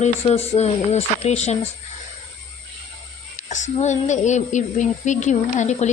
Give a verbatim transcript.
resource uh, secretions. So in the if, if we give anticholinergic